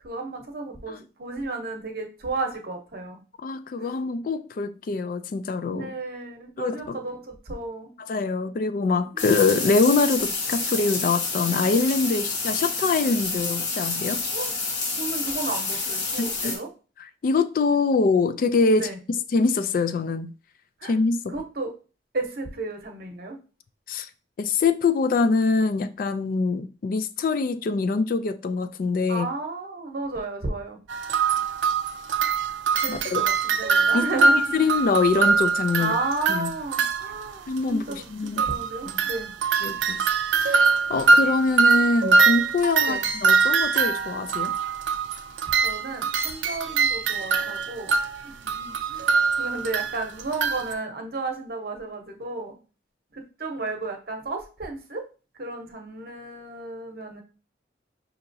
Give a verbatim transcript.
그거 한번 찾아서 보, 보시면은 되게 좋아하실 것 같아요. 아, 그거 한번 꼭 볼게요, 진짜로. 네, 그리고 마지막 저- 너무 좋죠. 맞아요. 그리고 막 그 레오나르도 디카프리오 나왔던 아일랜드, 아, 셔터 아일랜드 혹시 아세요? 저는 그건 안 봤어요. 그거 이것도 되게 네. 재밌, 재밌었어요, 저는. 재밌었. 그것도 에스에프 장르인가요? 에스에프보다는 약간 미스터리 좀 이런 쪽이었던 것 같은데. 아, 너무 좋아요, 좋아요. 재밌을 것 같은데, 뭔가? 미스터리 스릴러 이런 쪽 장르. 아, 한번 진짜, 보시면 진짜 좋은데요? 네. 어, 그러면은 공포 영화 네. 어떤 거 제일 좋아하세요? 저는 컨저링도 좋아하고, 저는 근데 약간 무서운 거는 안 좋아하신다고 하셔가지고, 그쪽 말고 약간 서스펜스? 그런 장르면은